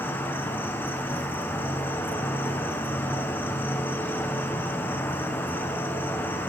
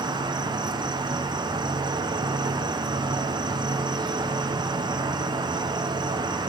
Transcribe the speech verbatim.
(no speech)